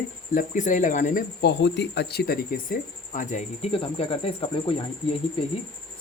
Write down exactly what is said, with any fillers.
लपकी सिलाई लगाने में बहुत ही अच्छी तरीके से आ जाएगी। ठीक है, तो हम क्या करते हैं, इस कपड़े को यहाँ यहीं पे ही